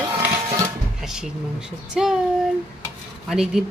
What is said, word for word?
খাসির মাংস চাল। অনেকদিন